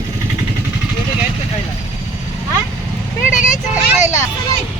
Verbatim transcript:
पेढे घ्यायचं खायला. हा पेढे घ्यायचं खायला.